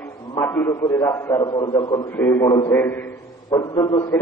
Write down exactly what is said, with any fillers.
মাটির উপরে রাস্তার উপর যখন শুয়ে পড়েছে, অত্যন্ত